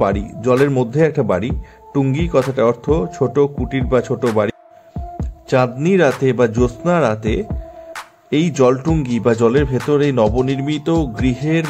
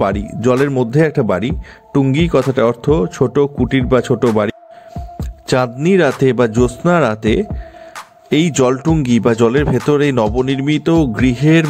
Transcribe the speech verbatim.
বাড়ি, জলের মধ্যে একটা বাড়ি। টুঙ্গি কথাটা অর্থ ছোট কুটির বা ছোট বাড়ি। চাঁদনি রাতে বা জ্যোৎস্না রাতে এই জলটুঙ্গি বা জলের ভেতর এই নবনির্মিত গৃহের